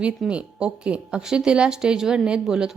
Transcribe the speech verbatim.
With me. Okay. अक्षय तिला स्टेजवर नेत बोलत